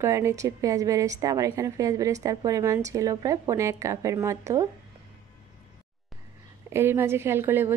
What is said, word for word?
করে নিচ্ছি পেঁয়াজ বেরেস্তা। আমার এখানে পেঁয়াজ বেরেস্তার পরিমাণ ছিল প্রায় পৌনে এক কাপের মতো। এরই মাঝে খেয়াল করলে